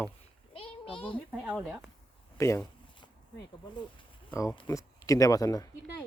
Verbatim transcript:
ก็บ่มีใครเอาแล้วเป็นหยังแม่ก็บ่รู้เอามันกินได้บ่ซั่นน่ะกินได้